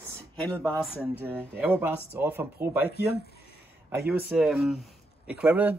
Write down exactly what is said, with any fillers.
handlebars and uh, the aero bars. It's all from Pro Bike Gear. I use um, Equerel